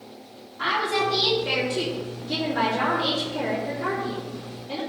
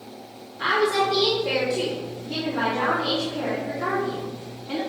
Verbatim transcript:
I was at the inn fair too, given by John H. Carrick for carving, and